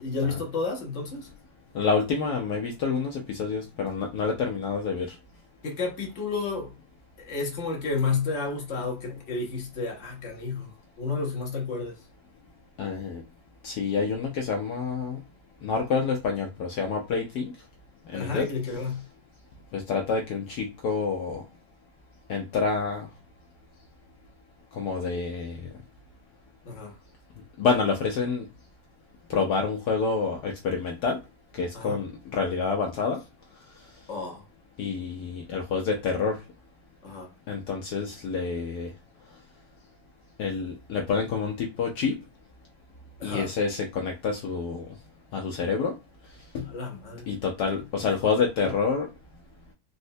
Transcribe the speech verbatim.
¿Y ya has visto todas entonces? La última me he visto algunos episodios, pero no, no la he terminado de ver. ¿Qué capítulo es como el que más te ha gustado, que, que dijiste, ah, canijo? Uno de los que más te acuerdes. Eh, sí, hay uno que se llama, no recuerdo el español, pero se llama Plaything. Ajá, ¿de qué va? Pues trata de que un chico entra como de... Ajá. Bueno, le ofrecen probar un juego experimental que es Ajá. con realidad avanzada. Oh. Y el juego es de terror. Ajá. Entonces le el, le ponen como un tipo chip. Ajá. Y ese se conecta a su a su cerebro. A la madre. Y total, o sea, el juego es de terror